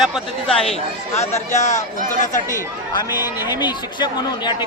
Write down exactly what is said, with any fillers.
या पद्धतीचा आहे. हा दर्जा उंचवण्यासाठी आम्ही नेहमी शिक्षक म्हणून या